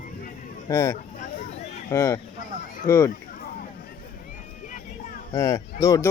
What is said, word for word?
হ্যাঁ হ্যাঁ গুড হ্যাঁ দৌড়